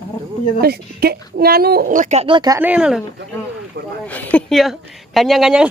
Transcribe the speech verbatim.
Kayak nganu lega-legane ngono lho. Ya, ganyang-ganyang.